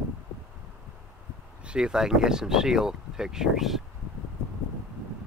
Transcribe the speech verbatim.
See if I can get some seal pictures.